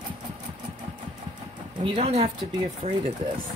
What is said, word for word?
You don't have to be afraid of this.